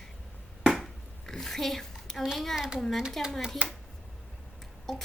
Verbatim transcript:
โอเคเอาง่ายๆผมนั้นจะมาที่